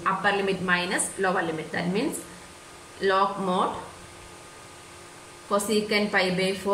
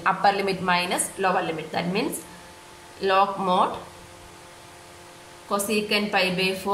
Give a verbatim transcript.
upper limit minus lower limit. That means log mod cosecant pi by four